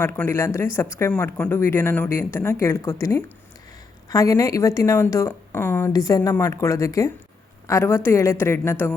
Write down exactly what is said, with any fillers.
ಮಾಡ್ಕೊಂಡಿಲ್ಲ ಅಂದರೆ ಸಬ್ಸ್ಕ್ರೈಬ್ ಮಾಡಿಕೊಂಡು ವಿಡಿಯೋನ ನೋಡಿ ಅಂತ ನಾನು ಕೇಳ್ಕೊತೀನಿ. ಹಾಗೆಯೇ ಇವತ್ತಿನ ಒಂದು ಡಿಸೈನ್ನ ಮಾಡ್ಕೊಳ್ಳೋದಕ್ಕೆ ಅರವತ್ತು ಎಳೆ ಥ್ರೆಡ್ನ ತಗೊಂಡು